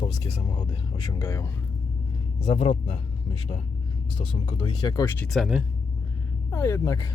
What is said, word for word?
polskie samochody osiągają zawrotne, myślę, w stosunku do ich jakości ceny, a jednak